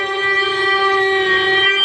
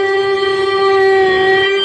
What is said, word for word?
(no speech)